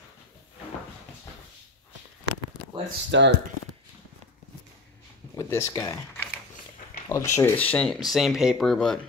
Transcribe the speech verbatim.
Let's start with this guy. I'll just show you the same, same paper, but